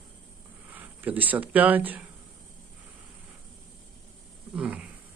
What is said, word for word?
п'ятдесят п'ять.